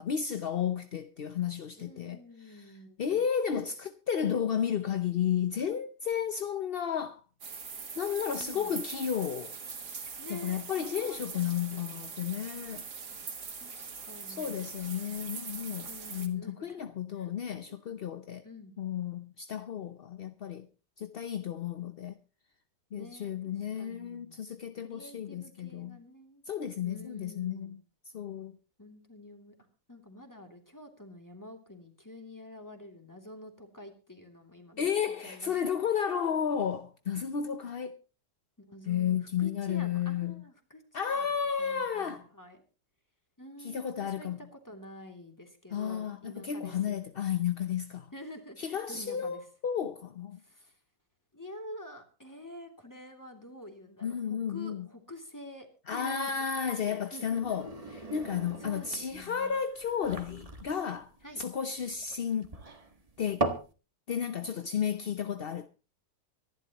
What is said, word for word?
ミスが多くてっていう話をしてて、えー、でも作ってる動画見る限り、全然そんな、なんならすごく器用。だからやっぱり天職なのかなってね。そうですよね。まあもう、うん、得意なことをね、職業で、うん、した方がやっぱり絶対いいと思うので、YouTube ね、続けてほしいですけど。そうですね、そうですね。そう。本当に思う。あ、なんかまだある京都の山奥に急に現れる謎の都会っていうのも今えー、それどこだろう。謎の都会。えー、気になる。ああ、福知山。はい。聞いたことあるかも。行ったことないですけど。ああ、やっぱ結構離れて、あ、田舎ですか。東の方かな。いやー、えー、これはどういうんだろう。北、北西。ああ、じゃあやっぱ北の方。なんかあの、あの、千原兄弟がそこ出身で、で、なんかちょっと地名聞いたことある